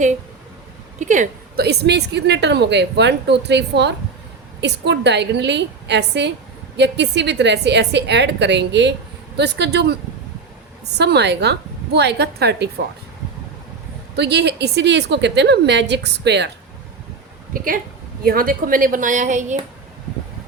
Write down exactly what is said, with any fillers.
थे, ठीक है। तो इसमें इसके कितने टर्म हो गए, वन टू थ्री फोर। इसको डायगोनली ऐसे या किसी भी तरह से ऐसे ऐड करेंगे तो इसका जो सम आएगा वो आएगा थर्टी फोर। तो ये इसीलिए इसको कहते हैं ना मैजिक स्क्वायर, ठीक है। यहाँ देखो मैंने बनाया है ये,